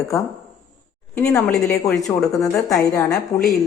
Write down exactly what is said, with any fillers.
എടുക്കാം. ഇനി നമ്മൾ ഇതിലേക്ക് ഒഴിച്ചു കൊടുക്കുന്നത് തൈരാണ്. പുളിയില്ല.